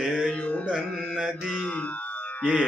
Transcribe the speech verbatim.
ఏయుడన్నది ఏ